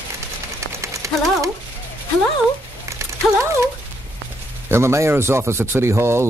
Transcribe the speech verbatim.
Hello? Hello? Hello? In the mayor's office at City Hall,